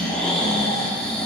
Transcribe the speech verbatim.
(no speech)